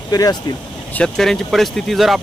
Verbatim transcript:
शेतकरी असतील, शेतकऱ्यांची परिस्थिती जर